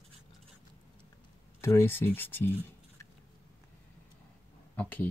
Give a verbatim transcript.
three sixty. Okay.